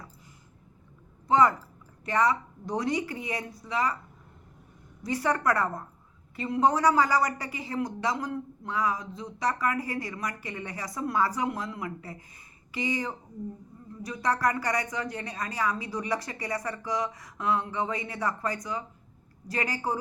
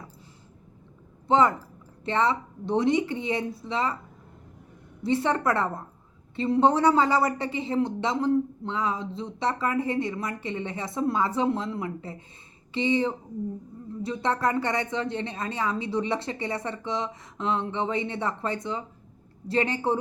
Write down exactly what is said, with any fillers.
पण त्या दोन्ही क्रियांना विसर पडावा, किंबहुना मला वाटतं की हे मुद्दामून जूताकांड हे निर्माण केलेलं आहे असं माझं मन म्हणतंय की जूताकांड करायचं जेणे आणि आम्ही दुर्लक्ष केल्यासारखं गवईने दाखवायचं जेणेकरून